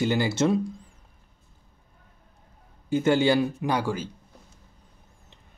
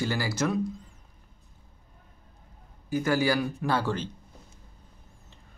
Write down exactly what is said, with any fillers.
ছিলেন একজন ইতালিয়ান নাগরিক।